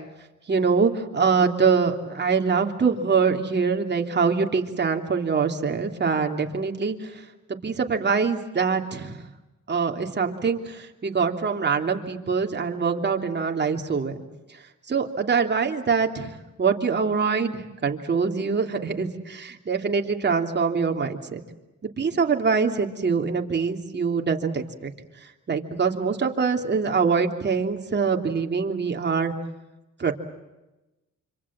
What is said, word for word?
you know uh the I love to hear hear like how you take stand for yourself, and definitely the piece of advice that uh is something we got from random peoples and worked out in our lives so well. So uh, the advice that what you avoid controls you is definitely transform your mindset. The piece of advice hits you in a place you doesn't expect, like because most of us is avoid things uh, believing we are